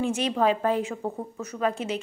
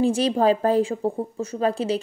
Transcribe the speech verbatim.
নিজেই ভয় পাই এইসব পশু পশু পাখি দেখে।